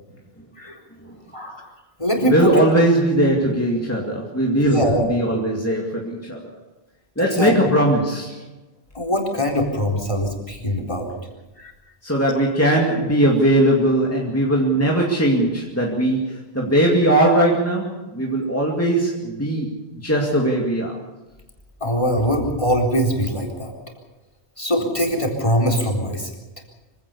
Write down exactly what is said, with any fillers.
Let me We'll put it. always be there to give each other. We will Yeah. be always there for each other. Let's make a And promise what kind of promise are we speaking about? so that we can be available and we will never change. That we, the way we are right now, we will always be just the way we are. Oh, well, we'll always be like that. So take it a promise from my side.